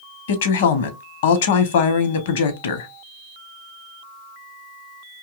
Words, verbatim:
Get your helmet. I'll try firing the projector.